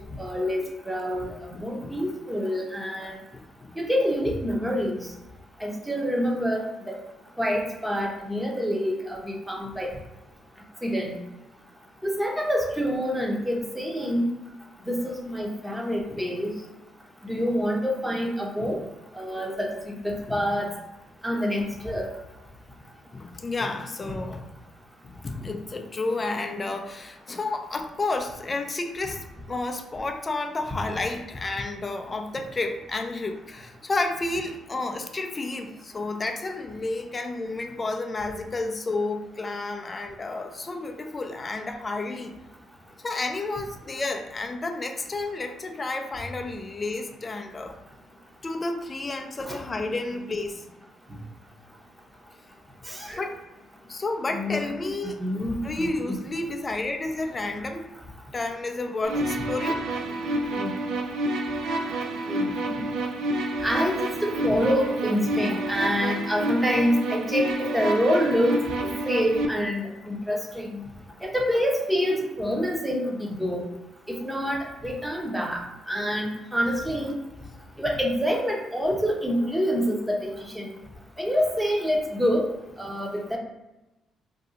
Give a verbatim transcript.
uh, less crowd, uh, more peaceful, and you get unique memories. I still remember that quiet spot near the lake uh, we found by accident. We sat on the stone and kept saying, "This is my favorite place." Do you want to find a more uh, such secret spots on the next trip? Yeah, so it's uh, true, and uh, so of course, and secret uh, spots are the highlight and uh, of the trip and trip. So I feel, uh, still feel so that's a lake and moment was a magical, so calm and uh, so beautiful and hardly. So Annie was there, and the next time let's try find a list and uh, to the three and such a hidden place. But so, but tell me, do you usually decided is a random time is a worth exploring? I just follow instinct, and uh, sometimes I check if the road looks safe and interesting. If the place feels promising, we go. If not, we turn back. And honestly, your excitement also influences the decision. When you say let's go uh, with that